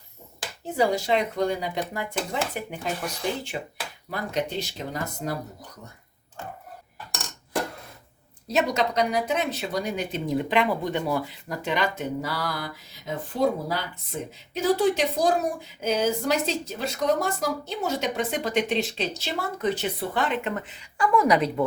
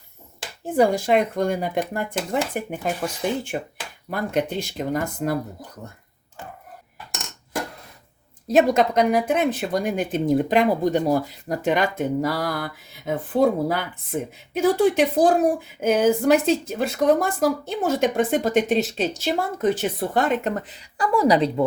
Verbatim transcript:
І залишаю хвилин на п'ятнадцять-двадцять, нехай постоїть, щоб манка трішки у нас набухла. Яблука поки не натираємо, щоб вони не темніли. Прямо будемо натирати на форму, на сир. Підготуйте форму, змастіть вершковим маслом і можете присипати трішки чи манкою, чи сухариками, або навіть